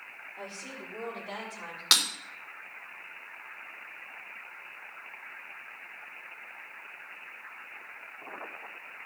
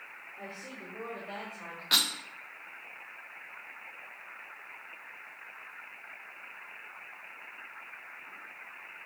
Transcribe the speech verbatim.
I see the world at that time.